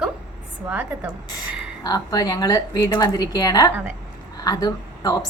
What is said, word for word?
സ്വാഗതം. അപ്പോൾ ഞങ്ങൾ വീണ്ടും വന്നിരിക്കുകയാണ്. അതെ, അതും ടോപ്പ്